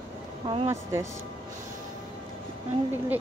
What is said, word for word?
Angas des. Ang bigli.